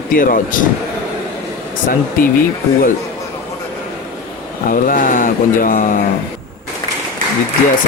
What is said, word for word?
Sathyaraj, Sun TV புகழ், அவெல்லாம் கொஞ்சம் வித்தியாசம்.